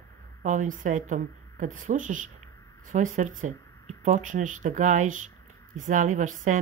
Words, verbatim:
ovim svetom, kada slušaš svoje srce i počneš da gajiš i zalivaš seme